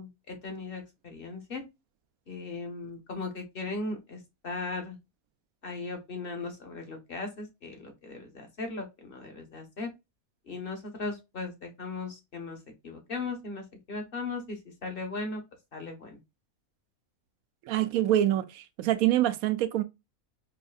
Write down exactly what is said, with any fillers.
he tenido experiencia, em, como que quieren estar ahí opinando sobre lo que haces, que lo que debes de hacer, lo que no debes de hacer. Y nosotros pues dejamos que nos equivoquemos y nos equivocamos y si sale bueno, pues sale bueno. Ay, qué bueno. O sea, tienen bastante com-